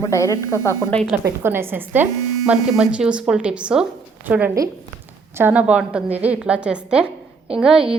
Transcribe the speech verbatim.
డైరెక్ట్గా కాకుండా ఇట్లా పెట్టుకొని వేసేస్తే మనకి మంచి యూస్ఫుల్ టిప్స్ చూడండి, చాలా బాగుంటుంది ఇది ఇట్లా చేస్తే. ఇంకా ఈ